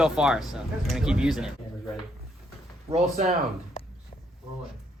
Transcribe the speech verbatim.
so far, so we're gonna keep using it. Ready. Roll sound. Roll it.